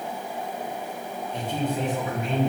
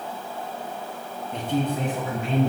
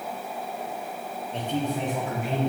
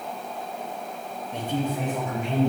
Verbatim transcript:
A few faithful companions